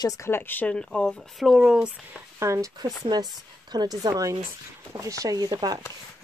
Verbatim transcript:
just collection of florals and Christmas kind of designs. I'll just show you the back